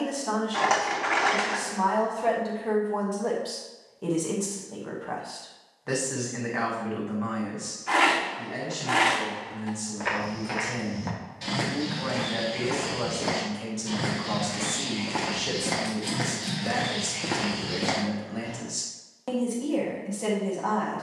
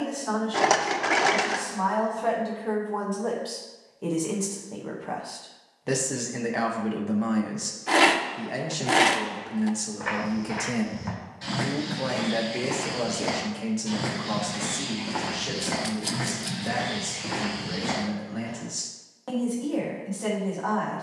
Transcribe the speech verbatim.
Astonishing. As a smile threatened to curve one's lips, it is instantly repressed. This is in the alphabet of the Mayas, the ancient people of the peninsula of Yucatan, who claim that their civilization came to them across the sea with ships from the east, that is, from the original Atlantis. In his ear instead of his eye.